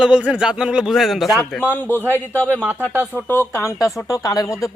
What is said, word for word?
বলছেন জাতমানগুলো বুঝাই দেন দর্শকদের। জাতমান বোঝাই দিতে হবে, মাথাটা ছোট, কানটা ছোট, কানের মধ্যে